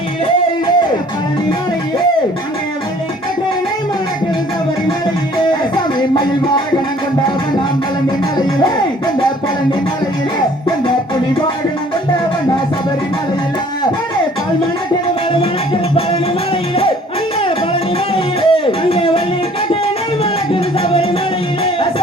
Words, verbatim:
மயில் வாகனம் கொண்டவன் நாம் பழனி மலையிலே கொண்ட பழனி மலையிலே கொண்ட புலி வாகனம் கொண்டவன் சபரி மலையிலே பால் மணக்கிற மணக்கிற பழனி மலையிலே அங்கே பழனி மலையிலே அங்கே வள்ளி கட்டணை மணக்கிற சபரி மலையிலே